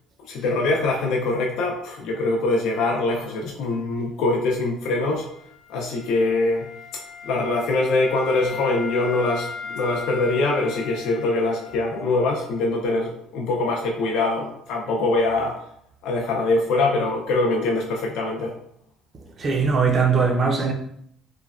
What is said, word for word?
Si te rodeas de la gente correcta, yo creo que puedes llegar lejos, eres como un cohete sin frenos, así que las relaciones de cuando eres joven yo no las, no las perdería, pero sí que es cierto que las que hago nuevas intento tener un poco más de cuidado. Tampoco voy a, a dejar a nadie fuera, pero creo que me entiendes perfectamente. Sí, no, y tanto además en,